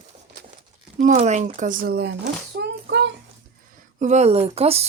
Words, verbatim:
маленька зелена сумка, велика